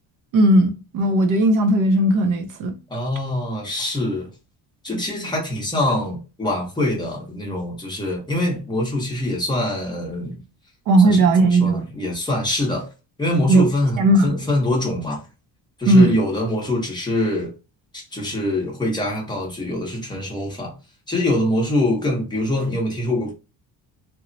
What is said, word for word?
嗯，我我就印象特别深刻那次。啊，是，这其实还挺像晚会的那种，就是因为魔术其实也算算是晚会表怎么说呢，演一种，也算是的，因为魔术有分很分签嘛。分很多种嘛，就是嗯有的魔术只是就是会加上道具，有的是纯手法，其实有的魔术更，比如说你有没有听说过